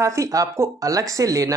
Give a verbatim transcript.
साथ ही आपको अलग से लेना